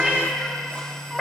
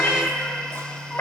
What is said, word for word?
(no speech)